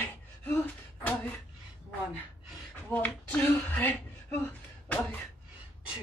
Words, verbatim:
four, five, one, one, two, three, four, five.